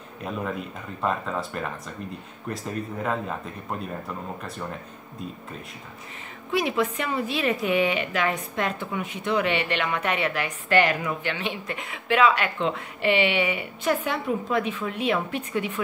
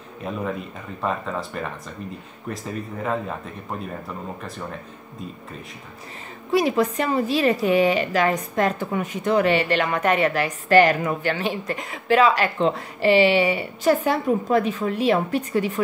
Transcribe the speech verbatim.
e allora lì riparte la speranza, quindi queste vite deragliate che poi diventano un'occasione di crescita. Quindi possiamo dire che, da esperto conoscitore della materia, da esterno ovviamente, però ecco, eh, c'è sempre un po' di follia, un pizzico di follia